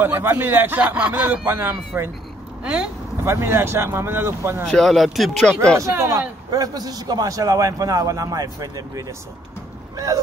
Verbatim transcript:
But if I mean like Shark Man, I don't look upon her, my friend. Eh? If I mean like Shark Man, I don't look upon her. Shala, tip tracker. Where is she come and shall I wine for now when my friend them do this?